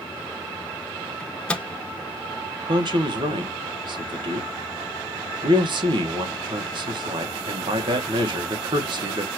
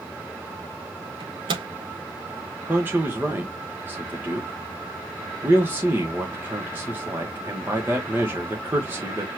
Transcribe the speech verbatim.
Pancho is right, said the Duke. We'll see what courtesy's like, and by that measure the courtesy that